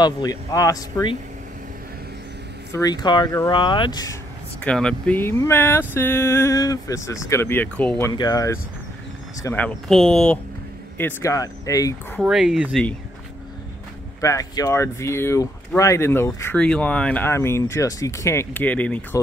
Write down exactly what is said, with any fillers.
Lovely Osprey. Three car garage. It's gonna be massive. This is gonna be a cool one, guys. It's gonna have a pool. It's got a crazy backyard view right in the tree line. I mean, just you can't get any closer.